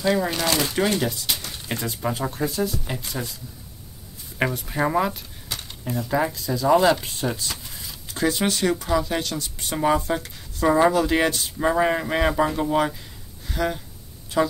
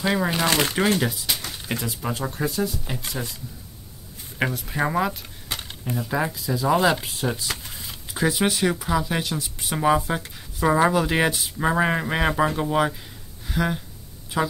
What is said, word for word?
playing right now was doing this. It says Bunch of Chris's. It says it was Paramount. In the back says all episodes. Christmas Who, Prom Nations, Symbolic, Survival of the Edge, Mermaid Man, Bungle Boy, Chocolate